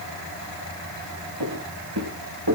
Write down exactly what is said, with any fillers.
(no speech)